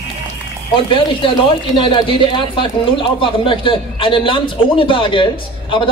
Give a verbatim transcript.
Und wer nicht erneut in einer D D R-Zeit von Null aufwachen möchte, einem Land ohne Bargeld, aber